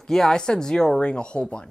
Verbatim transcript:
Yeah, I said zero ring a whole bunch.